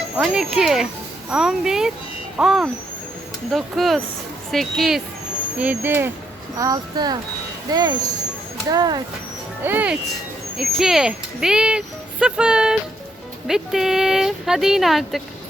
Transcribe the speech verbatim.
on iki, on bir, on, dokuz, sekiz, yedi, altı, beş, dört, üç, iki, bir, sıfır. Bitti. Hadi in artık.